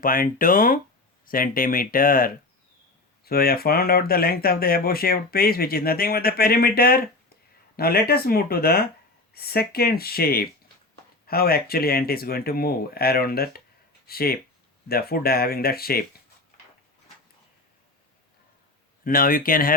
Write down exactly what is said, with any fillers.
zero point two centimeter. So I have found out the length of the above shaped piece, which is nothing but the perimeter. Now let us move to the second shape. How actually ant is going to move around that shape, the food having that shape. Now you can have